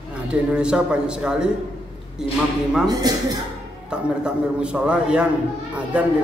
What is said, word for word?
Nah, di Indonesia banyak sekali imam-imam takmir-takmir musola yang adzan